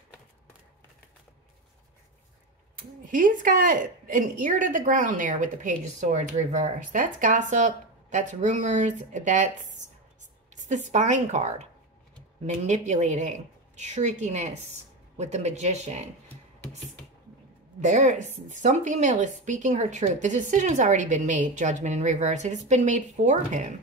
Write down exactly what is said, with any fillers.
He's got an ear to the ground there with the Page of Swords reversed. That's gossip. That's rumors. That's it's the Spine card. Manipulating. Trickiness with the Magician. There's some female is speaking her truth. The decision's already been made, Judgment in reverse. It has been made for him.